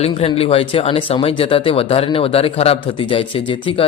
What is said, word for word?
friendly હોય છે અને સમય જતાં તે વધારે ને વધારે ખરાબ થતી જાય છે, જેથી